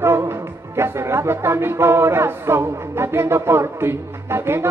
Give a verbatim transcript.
Que hace rato está mi corazón latiendo por ti, latiendo